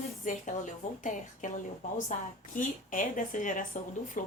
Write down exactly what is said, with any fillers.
dizer que ela leu Voltaire, que ela leu Balzac, que é dessa geração do Flaubert.